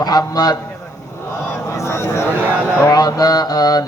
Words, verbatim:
Muhammad wa ala ali